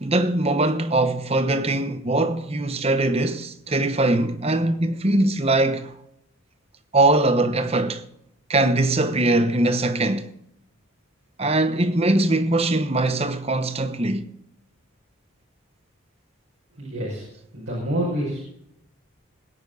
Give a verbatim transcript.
That moment of forgetting what you studied is terrifying, and it feels like all our effort can disappear in a second. And it makes me question myself constantly. Yes, the more we